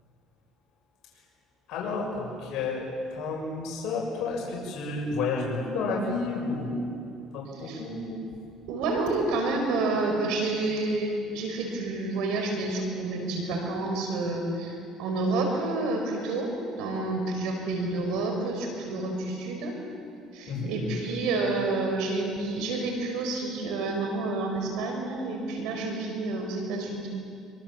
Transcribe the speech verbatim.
Alors, donc, heu, comme ça, toi, est-ce que tu voyages beaucoup dans la vie ou pas beaucoup? Ouais, oui, quand même. Euh, bah, j'ai j'ai fait du voyage, bien sûr, pour des petites vacances euh, en Europe, euh, plutôt, dans plusieurs pays d'Europe, surtout l'Europe du Sud. Et Mmh. puis, euh, j'ai mis, j'ai vécu aussi euh, un an euh, en Espagne, et puis là, je vis euh, aux États-Unis.